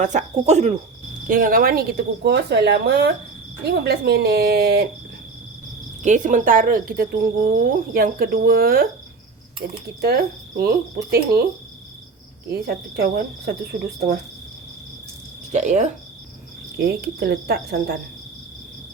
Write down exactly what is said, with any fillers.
Masak, kukus dulu. Okey kawan-kawan, ni kita kukus selama lima belas minit. Okey, sementara kita tunggu yang kedua. Jadi kita ni putih ni. Okey, satu cawan, satu sudu setengah. Sekejap ya. Okey, kita letak santan.